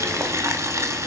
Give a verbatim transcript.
(no speech)